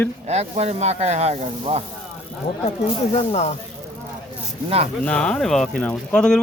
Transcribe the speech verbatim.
একবারে মাকায় হয়ে গেছে। বাহ, ভোটটা কিনতে চান না? না না রে বাবা, কিনা কত করে